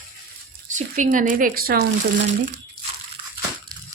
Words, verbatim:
Shipping అనేది extra ఉంటుందండి.